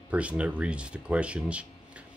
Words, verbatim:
person that reads the questions.